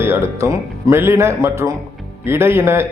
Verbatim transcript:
அடுத்தும் மெல்லின மற்றும் இடையின